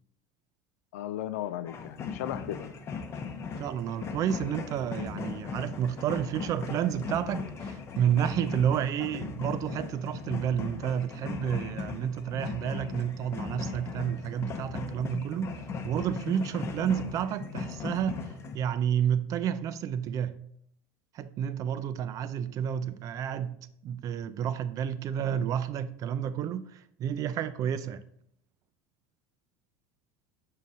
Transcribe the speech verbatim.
الله ينور عليك، يعني شبه كده. فعلا اه كويس ان انت يعني عارف مختار الفيوتشر بلانز بتاعتك من ناحية اللي هو ايه برضه حتة راحة البال، ان انت بتحب ان انت تريح بالك، ان انت تقعد مع نفسك تعمل الحاجات بتاعتك الكلام ده كله. وبرضه الفيوتشر بلانز بتاعتك تحسها يعني متجهة في نفس الاتجاه، حتة ان انت برضه تنعزل كده وتبقى قاعد ب- براحة بال كده لوحدك الكلام ده كله. دي دي حاجة كويسة يعني.